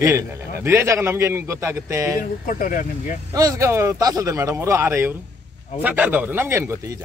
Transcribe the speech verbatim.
ಏನಿಲ್ಲ ಇದೇ ಜಾಗ ನಮ್ಗೆ ಏನ್ ಗೊತ್ತಾಗುತ್ತೆ? ಕೊಟ್ಟವ್ರು ಯಾರು ನಿಮ್ಗೆ? ತಹಸೀಲ್ದಾರ್ ಮೇಡಮ್ ಅವರು, ಆರ್ ಐ ಅವರು, ಸರ್ಕಾರದವರು, ನಮ್ಗೇನ್ ಗೊತ್ತು ಈ ಜಾಗ?